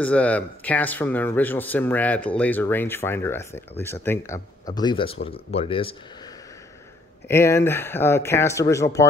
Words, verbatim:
This is a cast from the original Simrad laser rangefinder, I think. At least I think, I, I believe that's what, what it is. And uh, cast original part.